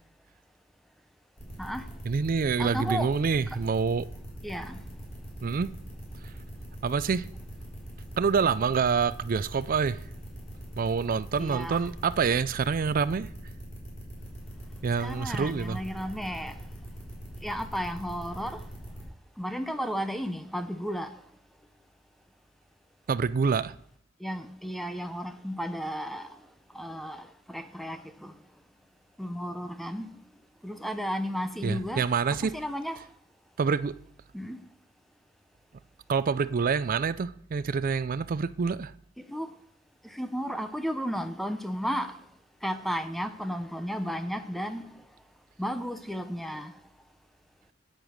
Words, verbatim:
Hah? Ini nih oh, lagi kamu... bingung nih mau. Iya. Hmm? Apa sih? Kan udah lama nggak ke bioskop, ay. Mau nonton ya. nonton apa ya sekarang yang rame? Yang sekarang seru yang gitu. Lagi rame. Yang apa? Yang horor? Kemarin kan baru ada ini, Pabrik Gula. Pabrik Gula? Yang iya yang orang pada uh, teriak-teriak gitu. Film horor kan. Terus ada animasi ya. juga. Yang mana sih? Apa sih namanya? Pabrik Gula. Hmm? Kalau Pabrik Gula yang mana itu? Yang cerita yang mana Pabrik Gula? Itu film horor. Aku juga belum nonton, cuma katanya penontonnya banyak dan bagus filmnya.